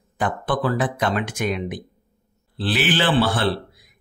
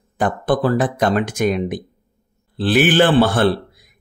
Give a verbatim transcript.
తప్పకుండా కమెంట్ చేయండి. లీలా మహల్